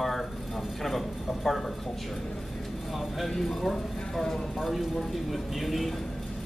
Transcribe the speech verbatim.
are um, kind of a, a part of our culture. Um, have you worked, or are you working with Muni